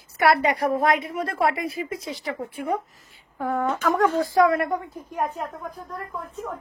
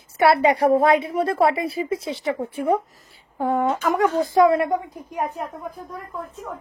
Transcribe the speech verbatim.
Skirt দেখাবো, হোয়াইটের মধ্যে কটন শিল্পের চেষ্টা করছি গো। আমাকে বসতে হবে না গো, আমি ঠিকই আছি, এত বছর ধরে করছি।